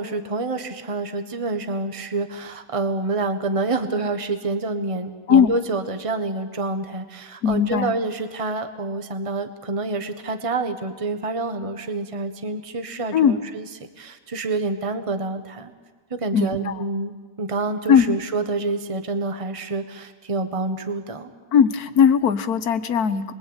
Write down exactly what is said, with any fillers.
是同一个时差的时候，基本上是，呃，我们两个能有多少时间就黏黏哦。多久的这样的一个状态。呃，真的，明白。而且是他我想到可能也是他家里就最近发生了很多事情，像是亲人去世啊这种嗯。事情，就是有点耽搁到他。就感觉，明白。嗯，你刚刚就是嗯。说的这些真的还是挺有帮助的。嗯，那如果说在这样一个